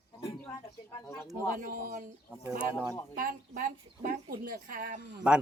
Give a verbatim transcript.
ที่ว่าจะเป็นบ้านพักวานอนบ้านบ้านบ้านกุดเรือคำบ้าน